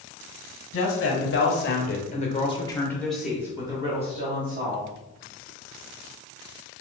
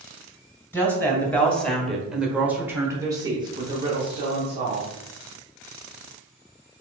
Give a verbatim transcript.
Just then the bell sounded, and the girls returned to their seats with the riddle still unsolved.